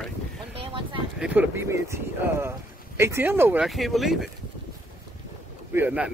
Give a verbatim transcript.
One band, one time. They put a B B and T uh, A T M over there. I can't believe it. We are not